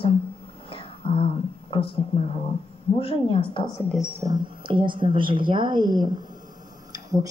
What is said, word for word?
Родственник моего мужа не остался без ясного жилья и